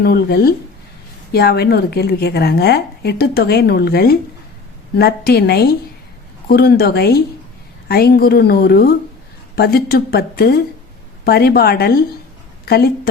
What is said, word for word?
நூல்கள் யாவைன்னு ஒரு கேள்வி கேட்குறாங்க. எட்டு தொகை நூல்கள் நற்றிணை, குறுந்தொகை, ஐங்குறு நூறு, பதிற்றுப்பத்து, பரிபாடல், கலித்தொகை,